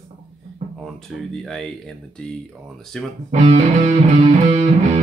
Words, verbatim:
onto the A and the D on the seventh.